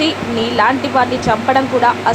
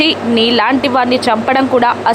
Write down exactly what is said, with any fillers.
నీలాంటి వారిని చంపడం కూడా